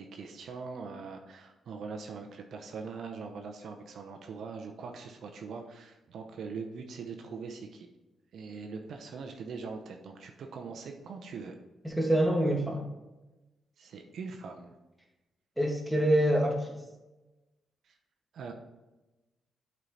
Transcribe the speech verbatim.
des questions euh, en relation avec le personnage, en relation avec son entourage ou quoi que ce soit, tu vois. Donc euh, le but c'est de trouver c'est qui. Et le personnage, je l'ai déjà en tête, donc tu peux commencer quand tu veux. Est-ce que c'est un homme ou une femme? C'est une femme. Est-ce qu'elle est actrice? Euh,